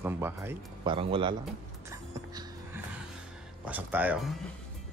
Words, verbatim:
ng bahay. Parang wala lang. Pasok tayo.